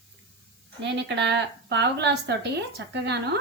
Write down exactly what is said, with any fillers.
నేను ఇక్కడ పావు గ్లాస్ తోటి చక్కగాను